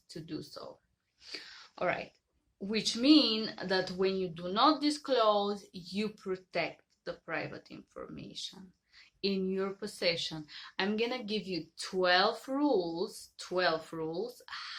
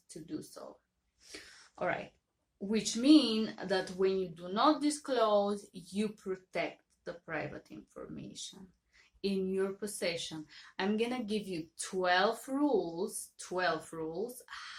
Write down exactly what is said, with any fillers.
to do so. All right, which means that when you do not disclose, you protect the private information in your possession. I'm gonna give you twelve rules, twelve rules